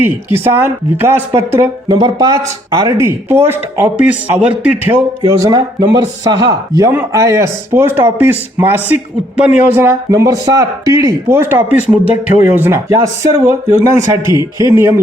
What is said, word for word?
किसान विकास पत्र. नंबर पाच R D post office आवर्ती ठेव योजना. नंबर सहा M I S post office मासिक उत्पन्न योजना. नंबर सात टी डी पोस्ट ऑफिस मुदत ठेव योजना. या सर्व योजनांसाठी हे नियम